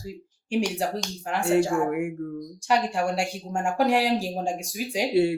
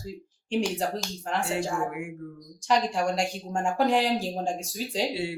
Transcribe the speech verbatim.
himiriza kwiga igifaransa cyane ca gitabo ndakigumana ko ntiyayambwiye ngo ndagisubize